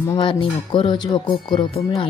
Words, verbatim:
అమ్మవారిని ఒక్కో రోజు ఒక్కొక్క రూపంలో